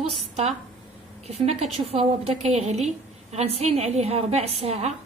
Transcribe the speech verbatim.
وسطى كيف ما كتشوفوا هو بدا كيغلي. غنسهين عليها ربع ساعه